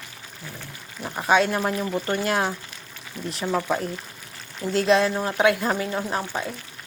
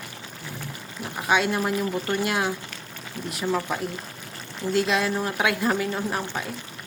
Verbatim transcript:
Nakakain naman yung buto niya. Hindi siya mapait. Hindi gaya nung na-try namin noon ang pait.